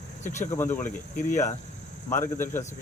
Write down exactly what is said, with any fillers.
ಶಿಕ್ಷಕ ಬಂಧುಗಳಿಗೆ, ಹಿರಿಯ ಮಾರ್ಗದರ್ಶಕ